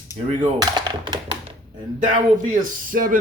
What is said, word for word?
Here we go. And that will be a seven.